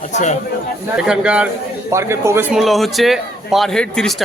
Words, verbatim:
আচ্ছা, এখানকার পার্কের প্রবেশ মূল্য হচ্ছে পার হেড তিরিশ টাকা।